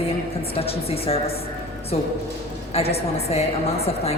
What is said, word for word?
constituency service. So I just want to say a massive thank